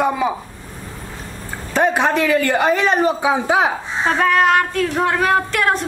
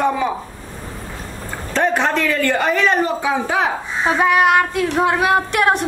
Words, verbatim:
तम तय खादी रे लिए अहिला लोग कांता तबे आरती घर में तेरह